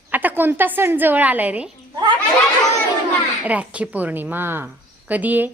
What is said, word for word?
आता कोणता सण जवळ आलाय रे? राखी पौर्णिमा. कधी आहे?